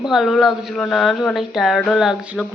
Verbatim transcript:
ভালো লাগছিল না, অনেক টায়ার্ডও লাগছিল।